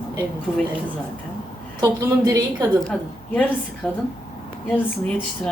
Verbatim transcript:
Evet. Kuvvetli zaten. Toplumun direği kadın. Kadın. Yarısı kadın, yarısını yetiştiren